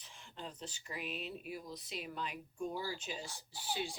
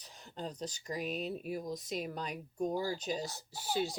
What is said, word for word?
of the screen, you will see my gorgeous Susie